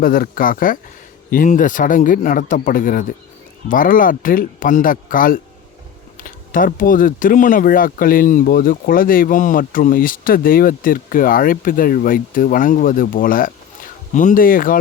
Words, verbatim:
என்பதற்காக இந்த சடங்கு நடத்தப்படுகிறது. வரலாற்றில் பந்தக்கால். தற்போது திருமண விழாக்களின் போது குலதெய்வம் மற்றும் இஷ்ட தெய்வத்திற்கு அழைப்பிதழ் வைத்து வணங்குவது போல முந்தைய கால